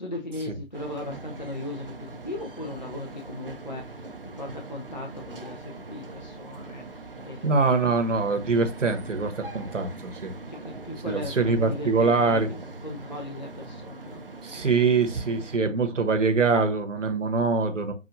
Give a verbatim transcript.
Tu definisci il tuo lavoro abbastanza noioso e ripetitivo oppure un lavoro che comunque porta a contatto con diverse persone? E No, no, no, è divertente, porta a contatto, sì. che in quale Situazioni particolari. controlli le persone, no? Sì, sì, sì, è molto variegato, non è monotono.